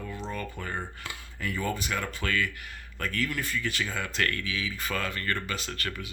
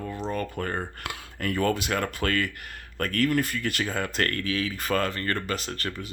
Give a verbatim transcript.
overall player, and you always got to play, like, even if you get your guy up to eighty, eighty-five and you're the best at chip position,